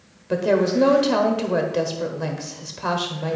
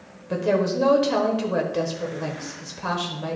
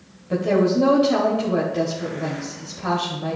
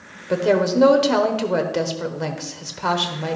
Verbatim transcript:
But there was no telling to what desperate lengths his passion might